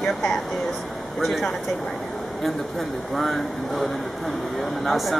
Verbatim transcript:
your path is that really you're trying to take right now? Independent, grind and do it independently, yeah. And I okay. sound